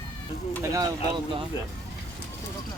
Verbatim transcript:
내가 먹어볼까?